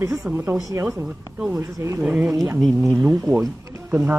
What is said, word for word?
你是什么东西啊？为什么跟我们之前遇过不一样？你你如果跟他